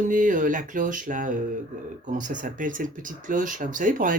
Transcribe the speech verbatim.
Sonner, heu, la cloche là, heu, comment ça s'appelle? Cette petite cloche là, vous savez pour aller